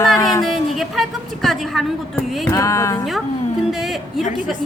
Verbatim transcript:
옛날에는 이게 팔꿈치까지 가는 것도 유행이었거든요. 아, 음. 근데 이렇게